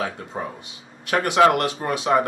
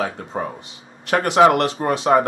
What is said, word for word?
like the pros. Check us out at Let's Grow Inside.